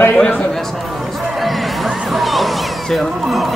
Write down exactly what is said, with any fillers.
Sí,